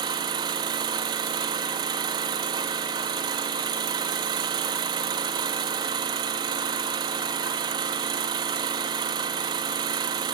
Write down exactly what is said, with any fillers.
(no speech)